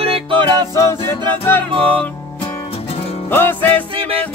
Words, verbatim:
El corazón se transformó. No sé si me